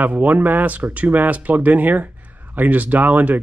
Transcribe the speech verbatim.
have one mask or two masks plugged in here, I can just dial into